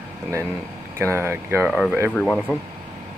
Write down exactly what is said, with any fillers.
and then gonna go over every one of them